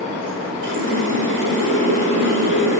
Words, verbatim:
(no speech)